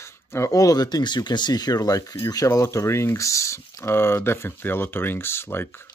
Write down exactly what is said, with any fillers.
Uh, all of the things you can see here, like you have a lot of rings, uh, definitely a lot of rings, like